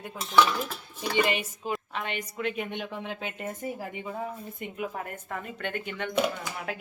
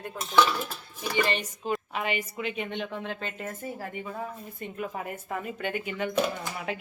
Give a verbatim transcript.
కొంచెం ఈ రైస్ కూడా ఆ రైస్ కూడా గిన్నెలోకి అందులో పెట్టేసి ఇక అది కూడా సింక్లో పడేస్తాను. ఇప్పుడైతే గిన్నెలు తోమాను అనమాట.